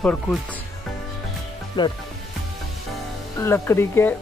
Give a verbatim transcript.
और कुछ लकड़ी के